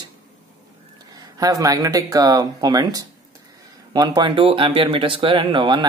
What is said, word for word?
have magnetic uh, moments one point two ampere meter square and one